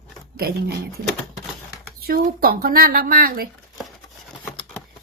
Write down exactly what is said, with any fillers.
แกะยังไงอะทีละชูกล่องเขาน่ารักมากเลย